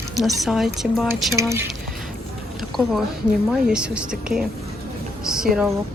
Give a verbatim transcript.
на сайті бачила. Такого немає, є ось такі сірого